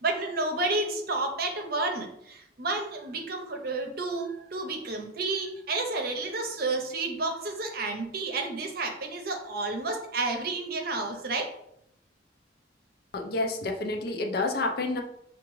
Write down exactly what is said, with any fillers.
but nobody stop at one. One become uh, two, two become three, and suddenly the s- sweet box is empty. And this happen is uh, almost every Indian house, right? Uh, yes, definitely, it does happen.